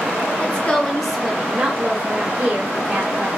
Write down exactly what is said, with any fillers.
Let's go and swim, not loaf around here for Cat Love.